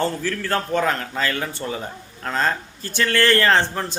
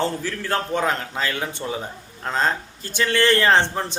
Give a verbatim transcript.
அவங்க விரும்பி தான் போடுறாங்க, நான் இல்லைன்னு சொல்லலை. ஆனால் கிச்சன்லேயே என் ஹஸ்பண்ட்